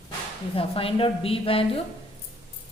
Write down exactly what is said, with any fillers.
We have find out B value.